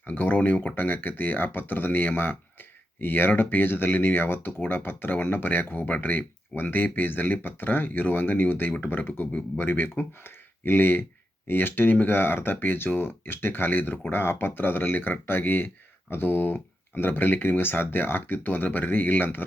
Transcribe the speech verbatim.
ಗೌರವ ನೀವು ಕೊಟ್ಟಂಗೆ ಆಕೈತಿ. ಆ ಪತ್ರದ ನಿಯಮ ಎರಡು ಪೇಜದಲ್ಲಿ ನೀವು ಯಾವತ್ತೂ ಕೂಡ ಪತ್ರವನ್ನು ಬರೆಯೋಕೆ ಹೋಗಬೇಡ್ರಿ. ಒಂದೇ ಪೇಜಲ್ಲಿ ಪತ್ರ ಇರುವಂಗೆ ನೀವು ದಯವಿಟ್ಟು ಬರಬೇಕು ಬರಿಬೇಕು. ಇಲ್ಲಿ ಎಷ್ಟೇ ನಿಮಗೆ ಅರ್ಧ ಪೇಜು ಎಷ್ಟೇ ಖಾಲಿ ಇದ್ದರೂ ಕೂಡ ಆ ಪತ್ರ ಅದರಲ್ಲಿ ಕರೆಕ್ಟಾಗಿ ಅದು ಅಂದರೆ ಬರೀಲಿಕ್ಕೆ ನಿಮಗೆ ಸಾಧ್ಯ ಆಗ್ತಿತ್ತು ಅಂದರೆ ಬರೀರಿ, ಇಲ್ಲ ಅಂತಂದ್ರೆ